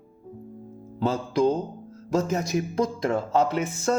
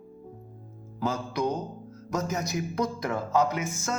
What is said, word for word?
मग तो व त्याचे पुत्र आपले सर्व